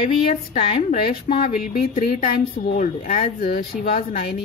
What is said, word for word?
five years time, Reshma will be three times old as she was nine